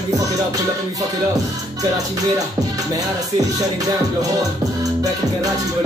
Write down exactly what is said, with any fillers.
We fuck it up, pull up and we fuck it up. Karachi mera, मैं आ रहा city shutting down Lahore. Back in Karachi.